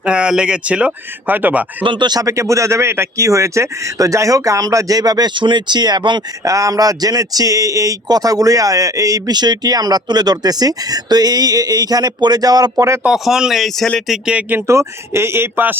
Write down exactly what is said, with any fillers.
লেগেছিল হয়তো বা তদন্ত সাপেক্ষে বোঝা যাবে এটা কি হয়েছে। তো যাই হোক, আমরা যেভাবে শুনেছি এবং আমরা জেনেছি এই এই কথাগুলোই এই বিষয়টি আমরা তুলে ধরতেছি। তো এই এইখানে পড়ে যাওয়ার পরে তখন এই ছেলেটিকে কিন্তু এই এই পাশ